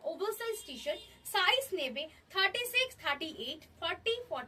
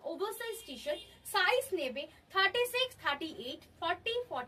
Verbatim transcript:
oversize T shirt size নেবে thirty six, thirty eight, forty, forty